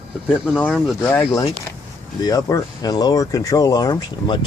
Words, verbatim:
the pitman arm, the drag link, the upper and lower control arms, and my